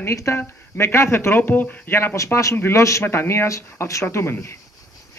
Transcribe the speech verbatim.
νύχτα με κάθε τρόπο για να αποσπάσουν δηλώσεις μετανοίας από τους κρατούμενους.